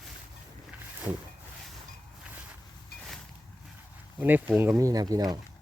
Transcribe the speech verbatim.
ในฝูงก็มีนะพี่น้อง